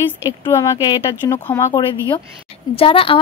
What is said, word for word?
Please একটু আমাকে এটার জন্য ক্ষমা করে দিও। যারা